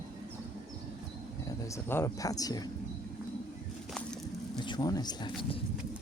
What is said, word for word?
Yeah, there's a lot of paths here. Which one is left?